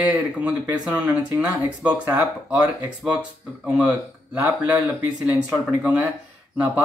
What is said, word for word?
இருக்கும்போது பேசணும்னு நினைச்சீங்கன்னா எக்ஸ்பாக்ஸ் ஆப் ஆர் எக்ஸ்பாக்ஸ் உங்க லேப்ல இல்ல பிசில இன்ஸ்டால் பண்ணிக்கோங்க. நான்